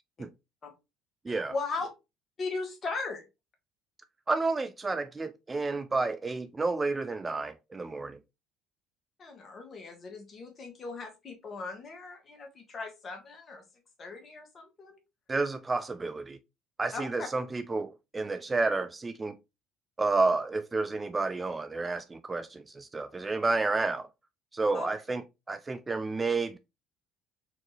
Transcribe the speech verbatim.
Yeah. Well, how did you start? I normally try to get in by eight, no later than nine in the morning. And early as it is, do you think you'll have people on there? You know, if you try seven or six thirty or something? There's a possibility. I see that Okay. some people in the chat are seeking uh if there's anybody on. They're asking questions and stuff. Is there anybody around? So I Okay. think I think there may